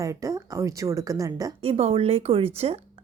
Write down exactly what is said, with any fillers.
ആയിട്ട് ഒഴിച്ചു കൊടുക്കുന്നുണ്ട്. ഈ ബൗളിലേക്ക് ഒഴിച്ച്